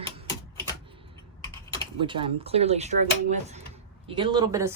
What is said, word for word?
which I'm clearly struggling with. You get a little bit of